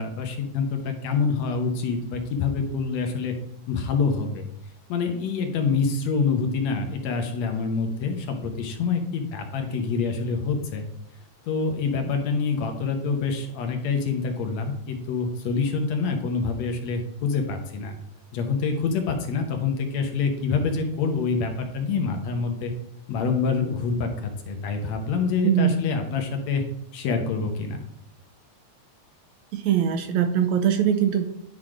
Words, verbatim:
বা সিদ্ধান্তটা কেমন হওয়া উচিত বা কিভাবে করলে আসলে ভালো হবে। মানে এই একটা মিশ্র অনুভূতি না এটা আসলে আমার মধ্যে সাম্প্রতিক সময় একটি ব্যাপারকে ঘিরে আসলে হচ্ছে। তো এই ব্যাপারটা নিয়ে গতরাতেও বেশ অনেকটাই চিন্তা করলাম। কিন্তু সলিউশনটা না কোনোভাবে আসলে খুঁজে পাচ্ছি না। যখন থেকে খুঁজে পাচ্ছি না তখন থেকে আসলে কিভাবে যে করব এই ব্যাপারটা নিয়ে মাথার মধ্যে বারংবার ঘুরপাক খাচ্ছে। তাই ভাবলাম যে এটা আসলে আপনার সাথে শেয়ার করব কিনা? হ্যাঁ, আসলে আপনার কথা শুনে কিন্তু